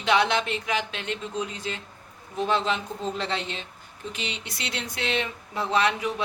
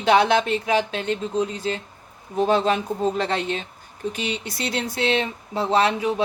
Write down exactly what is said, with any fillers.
दाल आप एक रात पहले भिगो लीजिए, वो भगवान को भोग लगाइए, क्योंकि इसी दिन से भगवान जो